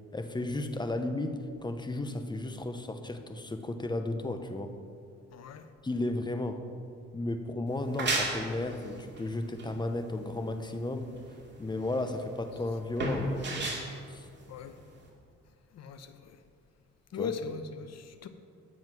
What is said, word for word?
Elle fait juste, à la limite, quand tu joues, ça fait juste ressortir ton- ce côté-là de toi, tu vois. Ouais. Qu'il est vraiment. Mais pour moi, non, ça t'énerve, tu peux jeter ta manette au grand maximum, mais voilà, ça fait pas de toi un violent. Ouais. Ouais, c'est vrai. Tu Ouais, c'est vois? vrai, c'est vrai. Je te